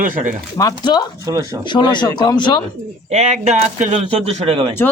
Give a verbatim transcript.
ষোলোশো টাকা মাত্র ষোলোশো ষোলোশো কম সম একদম আজকের জন্য চোদ্দশো টাকা ভাই।